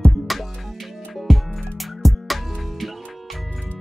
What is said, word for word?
(no speech)